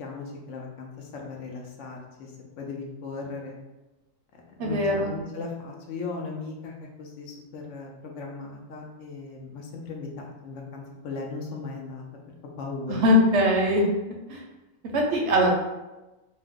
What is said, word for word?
Mettiamoci che la vacanza serve a rilassarci, se poi devi correre, ehm, È non ce non vero. ce la faccio. Io ho un'amica che è così super programmata e m'ha sempre invitato in vacanza con lei, non son mai andata perché ho paura. Okay. Infatti allora